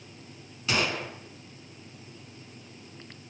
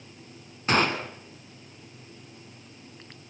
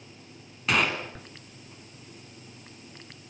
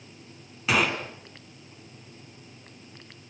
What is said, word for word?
(no speech)